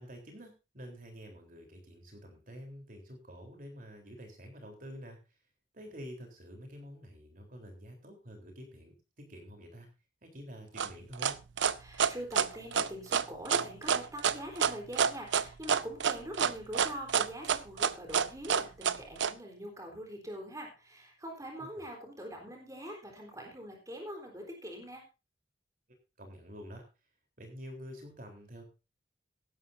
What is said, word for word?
Tài chính á, nên hay nghe mọi người kể chuyện sưu tầm tem, tiền xu cổ để mà giữ tài sản và đầu tư nè. Thế thì thật sự mấy cái món này nó có lên giá tốt hơn gửi tiết kiệm, tiết kiệm không vậy ta? Hay chỉ là chuyện miệng thôi? Sưu tầm tem và tiền xu cổ thì bạn có thể tăng giá theo thời gian nha, nhưng mà cũng kèm rất là nhiều rủi ro vì giá sẽ phụ thuộc vào độ hiếm, tình trạng cũng như là nhu cầu của thị trường ha. Không phải món nào cũng tự động lên giá và thanh khoản thường là kém hơn là gửi tiết kiệm nè. Ừ, công nhận luôn đó. Vậy nhiều người sưu tầm theo